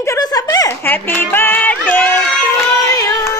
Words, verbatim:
करो सब, happy birthday to you.